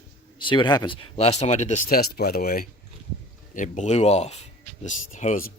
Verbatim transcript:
See what happens. Last time I did this test, by the way, it blew off. This hose